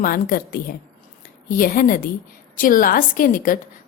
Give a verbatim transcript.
मान करती है। यह नदी चिल्लास के निकट